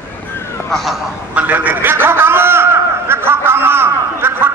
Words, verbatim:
ਬੱਲੇ ਦੇਖੋ ਕੰਮ ਦੇਖੋ ਕੰਮ ਦੇਖੋ